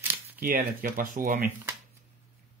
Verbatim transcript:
kielet, jopa suomi.